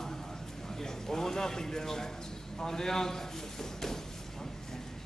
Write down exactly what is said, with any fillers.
ਉਹ ਨਾ ਪਿੰਦੇ ਨੂੰ ਆਂਦੇ ਆ